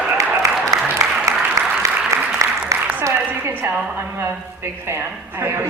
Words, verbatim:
So as you can tell, I'm a big fan. I always